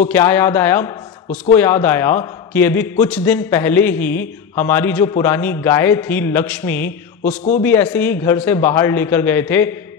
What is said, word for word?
तो क्या याद आया? उसको याद आया कि अभी कुछ दिन पहले ही हमारी जो पुरानी गाय थी लक्ष्मी, उसको भी ऐसे ही घर से बाहर लेकर गए थे